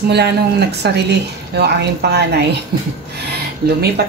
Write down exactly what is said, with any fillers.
Mula nung nagsarili yung aking panganay, lumipat